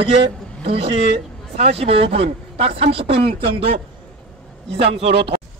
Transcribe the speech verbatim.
여기에 두 시 사십오 분 딱 삼십 분 정도 이 장소로